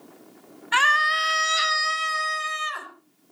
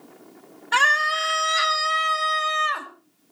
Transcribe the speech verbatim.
(no speech)